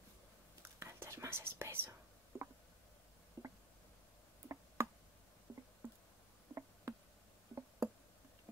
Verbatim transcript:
al ser más espeso.